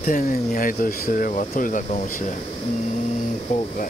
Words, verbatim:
丁寧に配当してれば取れたかもしれん。うーん、後悔。